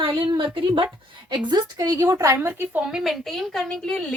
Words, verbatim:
island mercury but exist करेगी वो trimer की फॉर्म में मेंटेन करने के लिए